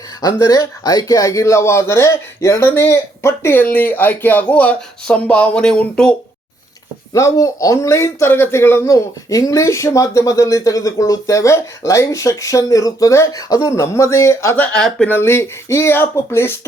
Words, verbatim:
ಅಂದರೆ ಆಯ್ಕೆ ಆಗಿಲ್ಲವಾದರೆ ಎರಡನೇ ಪಟ್ಟಿಯಲ್ಲಿ ಆಯ್ಕೆಯಾಗುವ ಸಂಭಾವನೆ ಉಂಟು. ನಾವು ಆನ್ಲೈನ್ ತರಗತಿಗಳನ್ನು ಇಂಗ್ಲೀಷ್ ಮಾಧ್ಯಮದಲ್ಲಿ ತೆಗೆದುಕೊಳ್ಳುತ್ತೇವೆ. ಲೈವ್ ಸೆಕ್ಷನ್ ಇರುತ್ತದೆ. ಅದು ನಮ್ಮದೇ ಆದ ಆ್ಯಪಿನಲ್ಲಿ. ಈ ಆ್ಯಪ್ ಪ್ಲೇಸ್ಟೋರ್